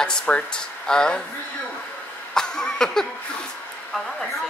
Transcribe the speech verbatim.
expert of.